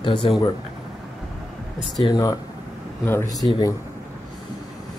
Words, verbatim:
Doesn't work. Still not not receiving.